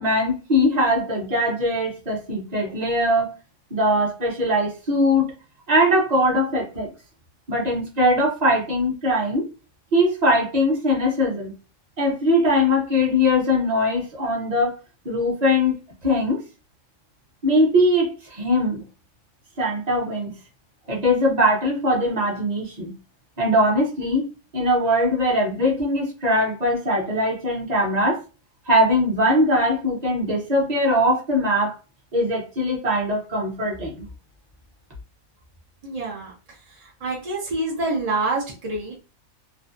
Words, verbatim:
Man, he has the gadgets, the secret lair, the specialized suit, and a code of ethics. But instead of fighting crime, he's fighting cynicism. Every time a kid hears a noise on the roof and thinks, maybe it's him, Santa wins. It is a battle for the imagination. And honestly, in a world where everything is tracked by satellites and cameras, having one guy who can disappear off the map is actually kind of comforting. Yeah, I guess he's the last great